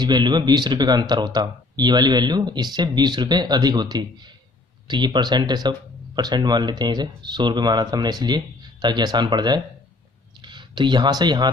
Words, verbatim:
इस वैल्यू में बीस रुपये का अंतर होता, ये वाली वैल्यू इससे बीस रुपये अधिक होती, तो ये परसेंट है, सब परसेंट मान लेते हैं इसे, सौ रुपये माना था हमने इसलिए ताकि आसान पड़ जाए। तो यहाँ से यहाँ